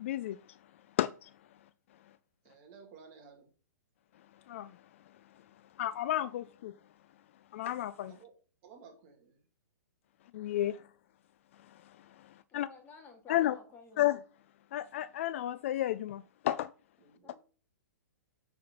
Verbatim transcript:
busy. Ah, ah, I'm gonna go to school. I'm gonna go. Yeah. And and and I I I say yeah, Juma.